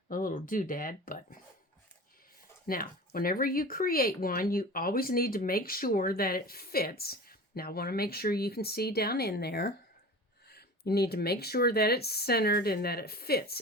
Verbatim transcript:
a little doodad, but now, whenever you create one, you always need to make sure that it fits. Now, I want to make sure you can see down in there. You need to make sure that it's centered and that it fits